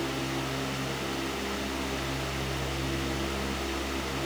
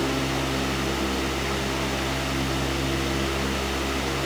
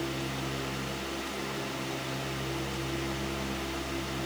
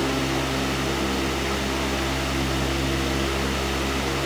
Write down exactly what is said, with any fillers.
(no speech)